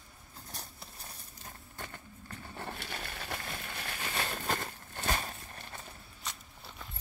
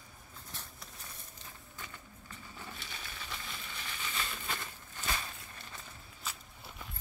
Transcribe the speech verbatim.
(no speech)